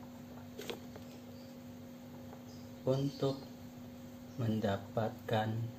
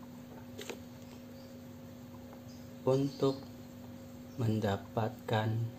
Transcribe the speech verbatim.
untuk mendapatkan